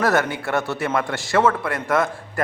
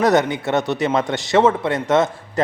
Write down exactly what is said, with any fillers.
धरणी करत होते, मात्र शेवटपर्यंत त्या